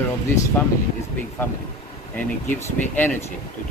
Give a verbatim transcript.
of this family, this big family, and it gives me energy to